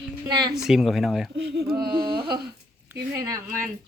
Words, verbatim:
นะซิมกับพี่น้องเลยซิมใส่น้ำมัน